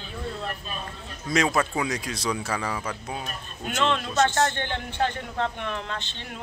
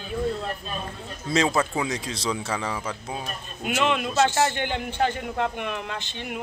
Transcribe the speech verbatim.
Mais ou pas de connaître que zone Cana pas de bon? Non, nous pas charger, nous charger, nous pas prendre machine.